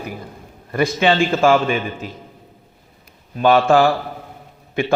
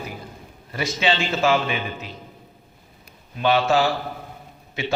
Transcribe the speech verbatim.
ਦਿੱਤੀਆਂ, ਰਿਸ਼ਤਿਆਂ ਦੀ ਕਿਤਾਬ ਦੇ ਦਿੱਤੀ। ਮਾਤਾ